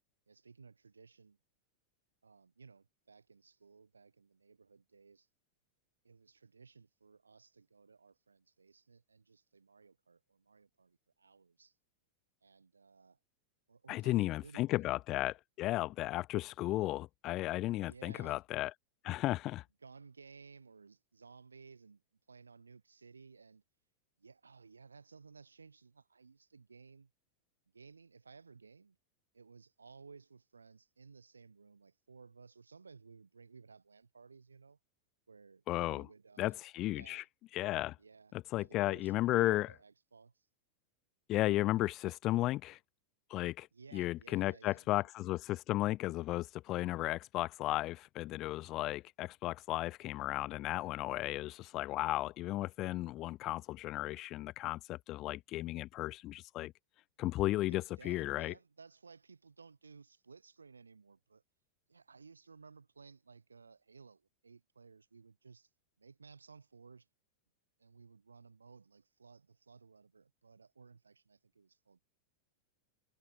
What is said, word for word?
Yeah, speaking of tradition, um, you know, back in school, back in the neighborhood days, it was tradition for us to go to our friend's basement and just play Mario Kart or Mario Party for hours, and uh, or or I didn't even even think literally, about that. Yeah, the after school. I I didn't even think yeah, about that. like gun game or z- zombies and playing on Nuke City, and yeah, oh yeah, that's something that's changed a lot. I used to game gaming. If I ever gamed, it was always with friends in the same room, like four of us, or sometimes we would bring we would have LAN parties, you know, where we Whoa, would uh that's yeah, huge. Yeah. yeah, That's like, uh, you especially if we had remember an Xbox. yeah, you remember System Link? Like, Yeah, you'd yeah, connect yeah. Xboxes with System Link as opposed to playing over Xbox Live, and then it was like Xbox Live came around and that went away. It was just like, wow, even within one console generation, the concept of, like, gaming in person just, like, completely Yeah, disappeared, right? man. That's why people don't do split screen anymore. But yeah, I used to remember playing like uh Halo with eight players. We would just make maps on Forge and we would run a mode like flood the flood or whatever, but uh, or infection, I think it was called.